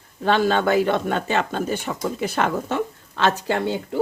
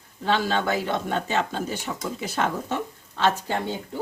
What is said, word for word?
রান্না বাই রত্নাতে আপনাদের সকলকে স্বাগতম। আজকে আমি একটু